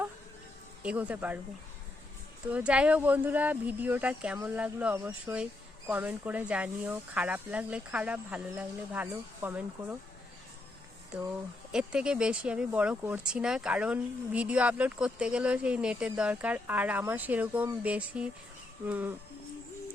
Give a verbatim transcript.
এগোতে পারবো। তো যাই হোক বন্ধুরা, ভিডিওটা কেমন লাগলো অবশ্যই কমেন্ট করে জানিও। খারাপ লাগলে খারাপ, ভালো লাগলে ভালো কমেন্ট করো। তো এর থেকে বেশি আমি বড় করছি না, কারণ ভিডিও আপলোড করতে গেলেও সেই নেটের দরকার, আর আমার সেরকম বেশি